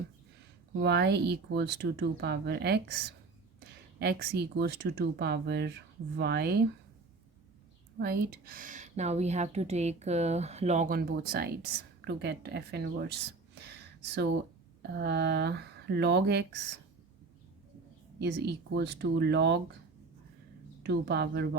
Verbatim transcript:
y equals to two power x, x equals to two power y, right? Now we have to take uh, log on both sides to get f inverse. So uh, log x is equals to log two power